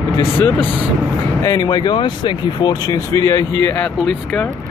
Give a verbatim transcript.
with this service. Anyway guys, thank you for watching this video here at Lithgow.